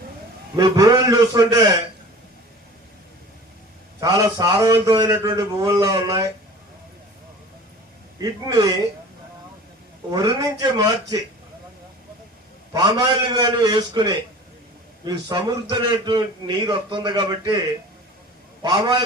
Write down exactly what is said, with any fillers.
మీ భూములు చూస్తుంటే చాలా సారవంతమైనటువంటి భూముల్లో ఉన్నాయి. వీటిని వరి నుంచి మార్చి పామాయిల్ కానీ వేసుకుని మీకు సమృద్ధమైనటువంటి నీరు వస్తుంది కాబట్టి పామాయిల్